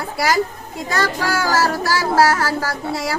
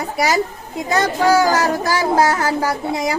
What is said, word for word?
Kan kita pelarutan bahan bakunya yang